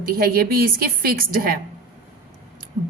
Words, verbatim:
है, ये भी इसकी फिक्स्ड है।